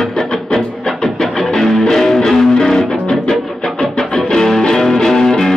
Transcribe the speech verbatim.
(no speech)